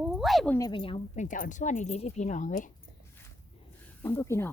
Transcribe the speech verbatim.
โอ้ยเบิ่งได้เป็นหยังเป็นแต่อ่อนซ้อนอีหลีที่พี่น้องเอ้ยมันก็พี่น้อง